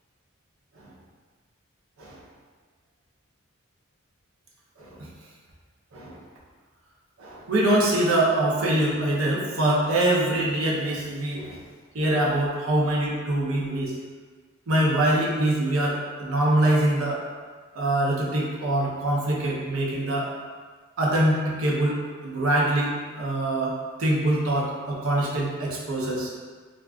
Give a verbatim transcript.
We don't see the uh, failure either. For every near miss, we hear about how many to we miss. My worry is we are normalizing the uh, rhetoric or conflict, making the unthinkable gradually uh, thinkable thought a constant exposes.